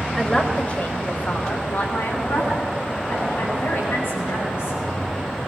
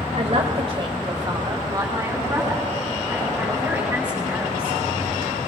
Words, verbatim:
I love the cape your father bought my umbrella. I think I'm a very handsome nose.